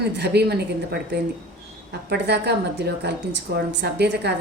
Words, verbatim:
ధబీమని కింద పడిపోయింది. అప్పటిదాకా మధ్యలో కల్పించుకోవడం సభ్యత కాదు.